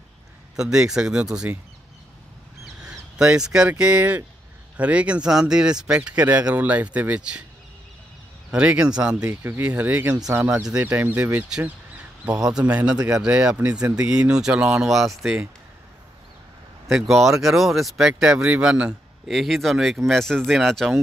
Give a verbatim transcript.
ਤਾਂ ਦੇਖ ਸਕਦੇ ਹੋ ਤੁਸੀਂ। ਤਾਂ ਇਸ ਕਰਕੇ ਹਰੇਕ ਇਨਸਾਨ ਦੀ ਰਿਸਪੈਕਟ ਕਰਿਆ ਕਰੋ ਲਾਈਫ ਦੇ ਵਿੱਚ, ਹਰੇਕ ਇਨਸਾਨ ਦੀ, ਕਿਉਂਕਿ ਹਰੇਕ ਇਨਸਾਨ ਅੱਜ ਦੇ ਟਾਈਮ ਦੇ ਵਿੱਚ ਬਹੁਤ ਮਿਹਨਤ ਕਰ ਰਿਹਾ ਆਪਣੀ ਜ਼ਿੰਦਗੀ ਨੂੰ ਚਲਾਉਣ ਵਾਸਤੇ। ਤੇ ਗੌਰ ਕਰੋ, ਰਿਸਪੈਕਟ ਐਵਰੀਵਨ। ਇਹੀ ਤੁਹਾਨੂੰ ਇੱਕ ਮੈਸੇਜ ਦੇਣਾ ਚਾਹੂੰਗਾ।